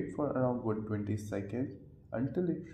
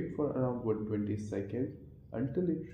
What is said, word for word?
Wait for around one hundred twenty seconds until it